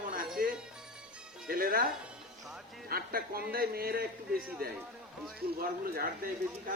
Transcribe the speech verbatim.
আছে ছেলেরা ঝাড়টা কম দেয়, মেয়েরা একটু বেশি দেয়। স্কুল ঘরগুলো ঝাড় দেয় বেশি।